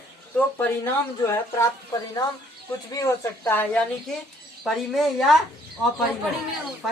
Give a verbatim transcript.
तो परिणाम जो है, प्राप्त परिणाम कुछ भी हो सकता है, यानी कि परिमेय या अपरिमेय।